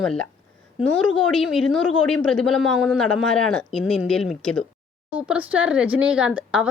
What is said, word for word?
അല്ല. നൂറ് കോടിയും ഇരുന്നൂറ് കോടിയും പ്രതിഫലം വാങ്ങുന്ന നടന്മാരാണ് ഇന്ന് ഇന്ത്യയിൽ മിക്കതും. Super star Rajinikanth